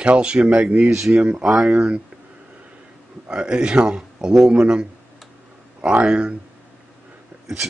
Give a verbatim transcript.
calcium, magnesium, iron, uh, you know, aluminum, iron. It's